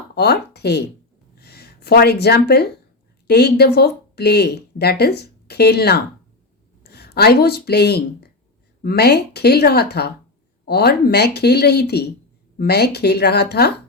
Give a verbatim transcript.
or the. For example, take the verb play, that is खेलना. I was playing. मैं खेल रहा था और मैं खेल रही थी. मैं खेल रहा था